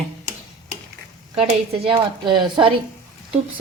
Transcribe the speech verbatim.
कढईचं जेव्हा सॉरी तूप